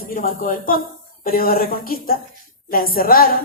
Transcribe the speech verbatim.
Casimiro marcó del Pont, periodo de Reconquista, la encerraron,